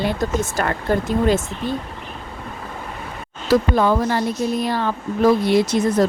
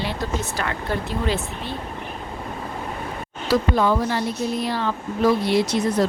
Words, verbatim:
तो फिर स्टार्ट करती हूँ रेसिपी। तो पुलाव बनाने के लिए आप लोग ये चीज़ें ज़रूर